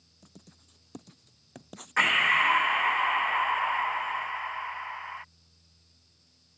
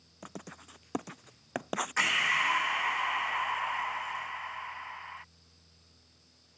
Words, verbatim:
(no speech)